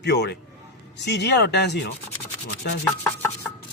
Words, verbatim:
pure. C G ကတော့တန်းစီနော်တန်းစီ